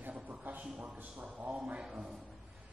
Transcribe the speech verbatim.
have a percussion orchestra all my own.